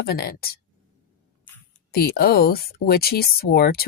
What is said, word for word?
covenant, the oath which he swore to